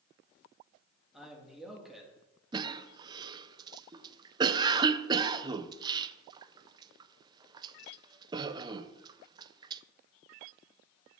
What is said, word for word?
I'm Nyoken.